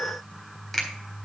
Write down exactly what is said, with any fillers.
(no speech)